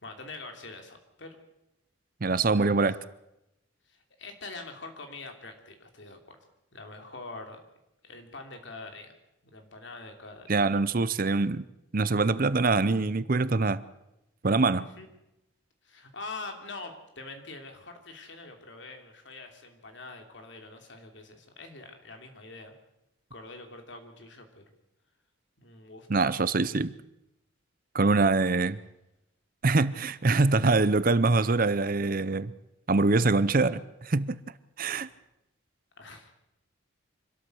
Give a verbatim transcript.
Bueno, tendría que haber sido eso. Pero El asado murió por esto. esta es la mejor comida práctica, estoy de acuerdo. La mejor, el pan de cada día, la empanada de cada día. Ya no ensucia, ni un- no se falta plato, nada, ni, ni cubiertos, nada. Con la mano. Ujú. Ah, no, te mentí, el mejor relleno lo probé en Ushuaia, es empanada de cordero, no sabes lo que es eso. Es la, la misma idea. Cordero cortado a cuchillo, pero un gusto. Nada, yo soy sí. Con una de. Hasta la del local más basura era de hamburguesa con cheddar.